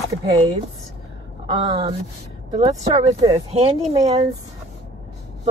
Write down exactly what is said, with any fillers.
escapades. Um, but let's start with this. Handyman's